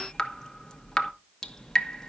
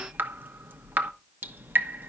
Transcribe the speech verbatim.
(no speech)